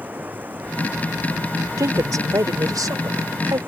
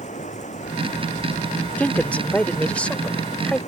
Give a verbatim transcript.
Ringbert's invited me to supper. I